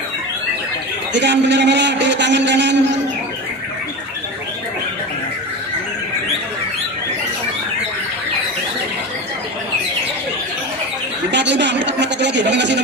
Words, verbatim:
Ikan bendera merah di tangan kanan. Empat lubang, empat mata lagi.